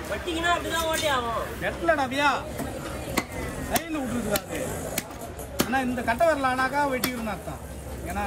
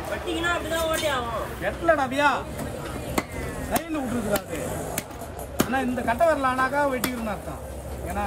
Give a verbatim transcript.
வெட்டிங்கனா அப்படி தான் ஓட்டே ஆகும். நெட்ல நவியா கையில விட்டுருக்காது. ஆனா இந்த கட்ட வரலானாக்கா வெட்டிக்கிறன்னு அர்த்தம். ஏன்னா